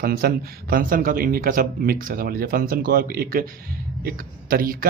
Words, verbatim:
Function function का तो English का सब मिक्स है, समझ लीजिए। फंक्शन को एक एक तरीका